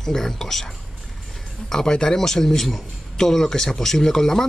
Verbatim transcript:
gran cosa. Apretaremos el mismo todo lo que sea posible con la mano.